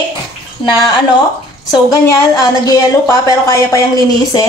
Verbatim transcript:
na ano. So, ganyan, uh, nag-yellow pa, pero kaya pa yung linisin.